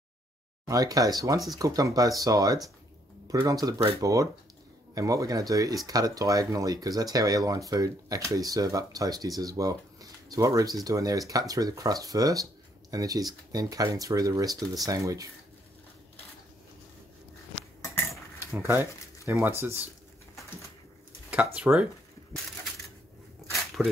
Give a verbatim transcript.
Okay, so once it's cooked on both sides, put it onto the breadboard, and what we're going to do is cut it diagonally, because that's how airline food actually serve up toasties as well. So what Rubes is doing there is cutting through the crust first, and then she's then cutting through the rest of the sandwich. Okay, then once it's cut through,